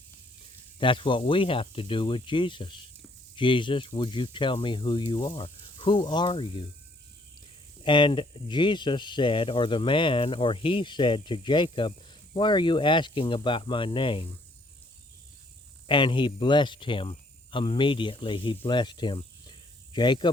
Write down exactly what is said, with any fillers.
That's what we have to do with Jesus. Jesus, would you tell me who you are? Who are you? And Jesus said, or the man, or he said to Jacob, why are you asking about my name? And he blessed him. Immediately he blessed him. Jacob